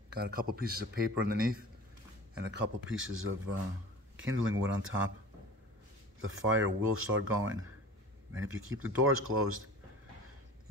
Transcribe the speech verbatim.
Got a couple pieces of paper underneath and a couple pieces of uh, kindling wood on top. The fire will start going. And if you keep the doors closed,